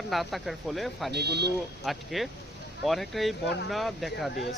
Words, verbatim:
না থাকার ফলে পানিগুলো আটকে অনেকটাই বন্যা দেখা দিয়েছে।